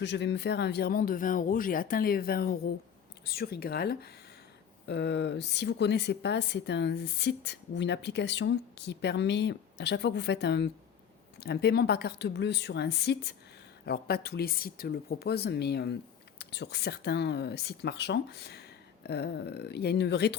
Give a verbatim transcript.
je vais me faire un virement de vingt euros. J'ai atteint les vingt euros sur Igral. Euh, si vous ne connaissez pas, c'est un site ou une application qui permet, à chaque fois que vous faites un, un paiement par carte bleue sur un site, alors pas tous les sites le proposent, mais euh, sur certains euh, sites marchands, euh, il y a une rétroaction